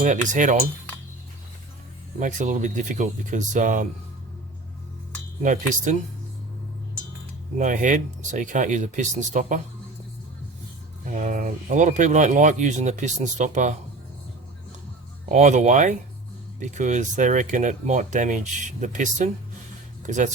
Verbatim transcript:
without this head on, it makes it a little bit difficult because um, no piston, no head, so you can't use a piston stopper. Uh, a lot of people don't like using the piston stopper either way because they reckon it might damage the piston, because that's